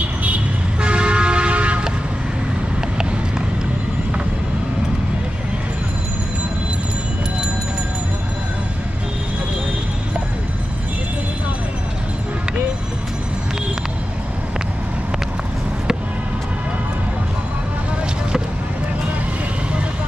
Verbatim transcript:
(no speech)